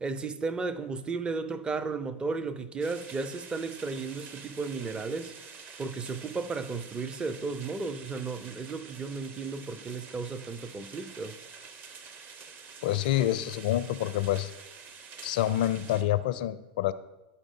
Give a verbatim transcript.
el sistema de combustible de otro carro, el motor y lo que quieras, ya se están extrayendo este tipo de minerales porque se ocupa para construirse de todos modos. O sea, no, es lo que yo no entiendo por qué les causa tanto conflicto. Pues sí, es supongo que porque pues se aumentaría pues por